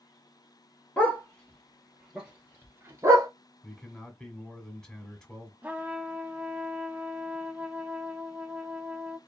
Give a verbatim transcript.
It cannot be more than ten or twelve.